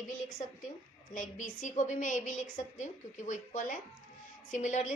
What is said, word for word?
ए भी लिख सकती हूँ, लाइक बी सी को भी मैं ए भी लिख सकती हूँ क्योंकि वो इक्वल है। सिमिलरली